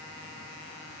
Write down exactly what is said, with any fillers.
(no speech)